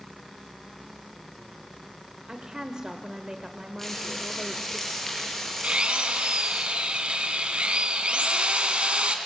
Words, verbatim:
I can stop when I make up my mind to, although it's